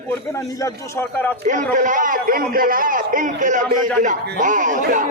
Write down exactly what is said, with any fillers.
করবে না নীলাদ্র সরকার আজকে